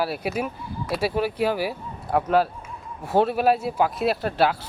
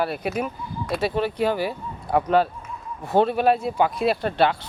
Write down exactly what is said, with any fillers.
রেখে দিন। এতে করে কি হবে, আপনার ভোরবেলায় যে পাখির একটা ডাক